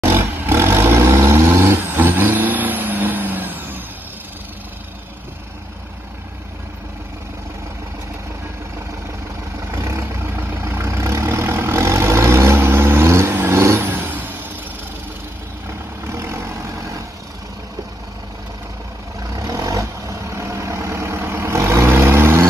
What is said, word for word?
(no speech)